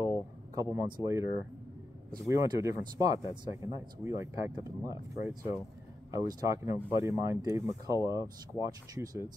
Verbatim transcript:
A couple months later, because we went to a different spot that second night, so we like packed up and left, right? So I was talking to a buddy of mine, Dave McCullough of Squatchchusetts,